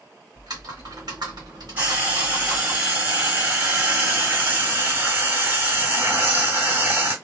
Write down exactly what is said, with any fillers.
(no speech)